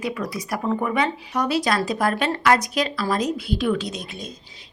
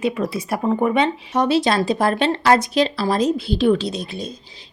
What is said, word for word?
প্রতিস্থাপন করবেন সবই জানতে পারবেন আজকের আমার এই ভিডিওটি দেখলে।